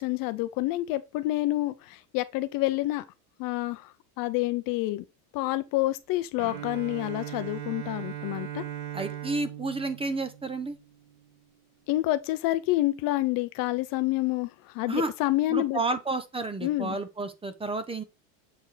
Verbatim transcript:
కొంచెం చదువుకున్న ఇంకెప్పుడు నేను ఎక్కడికి వెళ్ళినా ఆహ్, అదేంటి పాలు పోస్తూ ఈ శ్లోకాన్ని అలా చదువుకుంటా ఉంటామంట. అయి ఈ పూజలు ఇంకేం చేస్తారండి? ఇంకొచ్చేసరికి ఇంట్లో అండి ఖాళీ సమయము అది అహా! ఇప్పుడు సమయాన్ని పాలు బట్టి పోస్తారండి. హ్మ్. పాలు పోస్తారు. తర్వాత ఏం